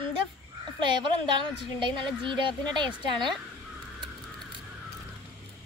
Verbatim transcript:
ഇതിൻ്റെ ഫ്ലേവർ എന്താണെന്ന് വെച്ചിട്ടുണ്ടെങ്കിൽ നല്ല ജീരകത്തിൻ്റെ ടേസ്റ്റാണ്.